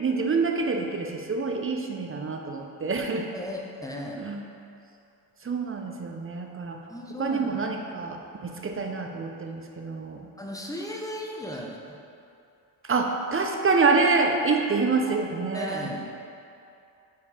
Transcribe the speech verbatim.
で、自分だけでできるし、すごいいい趣味だなと思って。えええそうなんですよね。だから、あ、そう他にもなんだ。何か見つけたいなと思ってるんですけど。あの、水泳がいいんじゃないですか。あ、確かにあれ、いいって言いますよえね。え